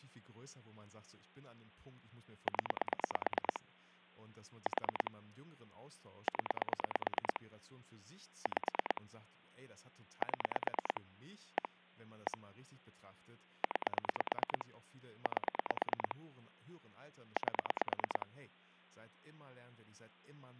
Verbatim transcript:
viel, viel größer, wo man sagt, so, ich bin an dem Punkt, ich muss mir von niemandem was sagen lassen. Und dass man sich da mit jemandem Jüngeren austauscht und daraus einfach eine Inspiration für sich zieht und sagt, ey, das hat total Mehrwert für mich, wenn man das mal richtig betrachtet. Ähm, ich glaube, da können sich auch viele immer, auch in einem höheren, höheren Alter, eine Scheibe abschneiden und sagen, hey, seid immer lernwillig, seid immer